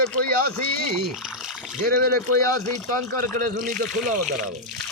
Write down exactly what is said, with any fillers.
कोई आसी जेरे वेले कोई आसी तंग कर करे सुनी तो खुला होता रहो।